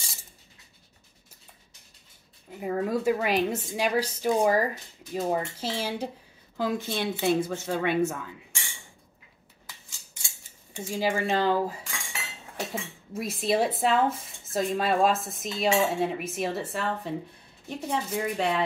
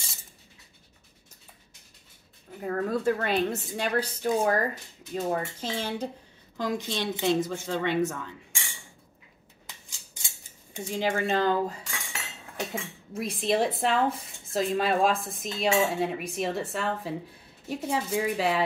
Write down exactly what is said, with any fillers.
I'm going to remove the rings. Never store your canned, home canned things with the rings on, because you never know. It could reseal itself, so you might have lost the seal and then it resealed itself, and you could have very bad